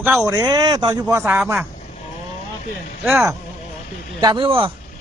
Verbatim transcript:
เก้าเด้ตอนอยู่ป.สามอ่ะอ๋อตีเออจำได้ป่ะ